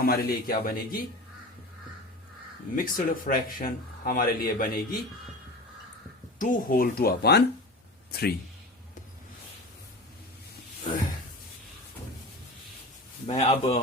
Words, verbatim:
हमारे लिए क्या बनेगी, मिक्स्ड फ्रैक्शन हमारे लिए बनेगी to whole two upon three. मैं अब